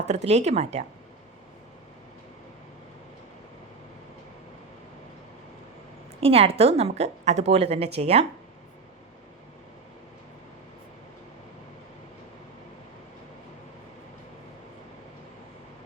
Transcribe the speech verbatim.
പാത്രത്തിലേക്ക് മാറ്റാം. ഇനി അടുത്തത് നമുക്ക് അതുപോലെ തന്നെ ചെയ്യാം.